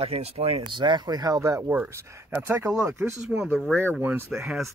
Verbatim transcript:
I can explain exactly how that works. Now take a look. This is one of the rare ones that has